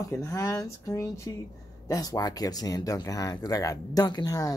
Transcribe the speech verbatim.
Duncan Hines cream cheese. That's why I kept saying Duncan Hines, because I got Duncan Hines.